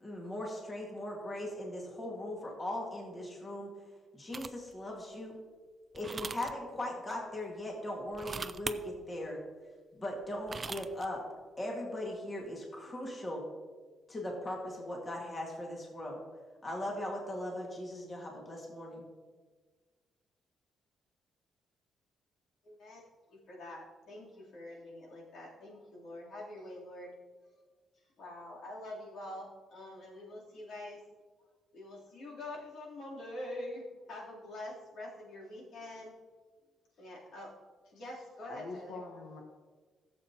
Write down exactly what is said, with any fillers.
Mm, more strength, more grace in this whole room, for all in this room. Jesus loves you. If you haven't quite got there yet, don't worry, you will get there. But don't give up. Everybody here is crucial to the purpose of what God has for this world. I love y'all with the love of Jesus. Y'all have a blessed morning. Amen. Thank you for that. Thank you for ending it like that. Thank you, Lord. Have your way, Lord. Wow. I love you all. Um, and we will see you guys. We will see you guys on Monday. Have a blessed rest of your weekend. Yeah. Oh, yes. Go ahead, Tyler.